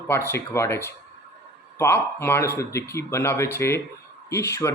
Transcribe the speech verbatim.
પાઠ શીખવાડે છે. પાપ માણસને દુઃખી બનાવે છે, ઈશ્વર